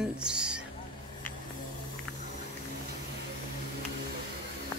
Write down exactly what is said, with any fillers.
friends.